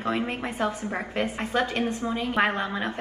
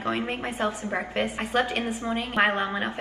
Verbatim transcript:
going to make myself some breakfast. I slept in this morning. My alarm went off